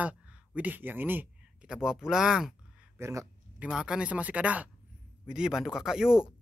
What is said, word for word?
Widih, yang ini kita bawa pulang biar nggak dimakan nih sama si kadal. Widih, bantu kakak yuk.